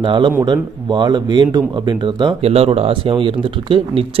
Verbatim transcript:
நலமுடன் வாழ வேண்டும் அப்படின்றது தான் எல்லாரோட ஆசையாகவும் இருந்துட்டு இருக்கு. நிச்சயம்